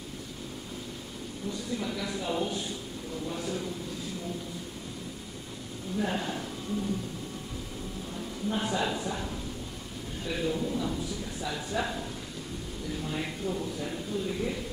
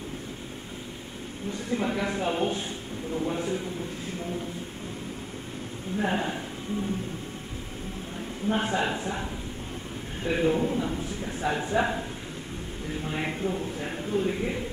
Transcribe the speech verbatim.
No sé si me alcanza la voz, pero voy a hacer con muchísimo una, una salsa, perdón, una música salsa del maestro José Rodríguez.